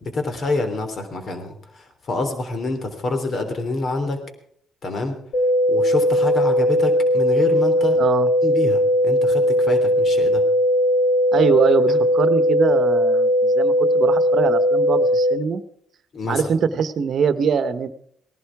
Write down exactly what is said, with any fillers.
بتتخيل نفسك مكانهم. فأصبح إن أنت تفرز الأدرينالين اللي عندك، تمام، وشفت حاجة عجبتك من غير ما أنت اه تقوم بيها، أنت خدت كفايتك من الشيء ده. ايوه ايوه، بتفكرني كده زي ما كنت بروح اتفرج على افلام رعب في السينما. عارف مثلا. انت تحس ان هي بيئه امان،